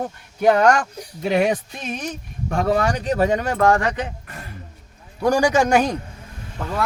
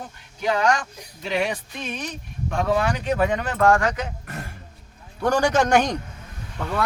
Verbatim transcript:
क्या गृहस्थी भगवान के भजन में बाधक है? तो उन्होंने कहा नहीं, भगवान